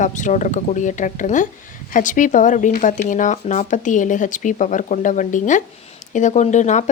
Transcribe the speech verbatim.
ஆப்ஷனோடு இருக்கக்கூடிய டிராக்டருங்க. HP power அப்படின்னு பார்த்தீங்கன்னா நாற்பத்தி ஏழு ஹெச்பி பவர் கொண்ட வண்டிங்க. இதை கொண்டு நாற்பத்தி